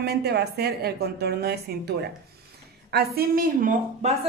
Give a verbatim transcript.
va a ser el contorno de cintura. Asimismo, vas